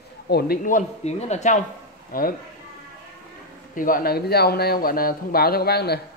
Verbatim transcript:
ổn định luôn, tiếng rất là trong. Đấy. Thì gọi là cái video hôm nay em gọi là thông báo cho các bác này.